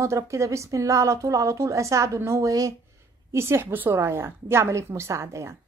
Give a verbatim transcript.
اضرب كده بسم الله على طول على طول اساعده ان هو ايه يسيح بسرعه، يعني دي عمليه مساعده يعني.